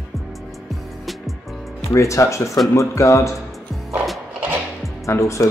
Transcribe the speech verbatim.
Reattach the front mudguard and also